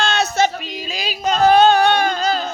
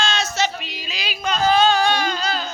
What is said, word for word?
sa piling mo.